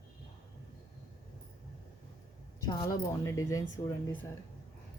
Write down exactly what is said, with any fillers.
చాలా బాగున్నాయి డిజైన్స్ చూడండి సారీ.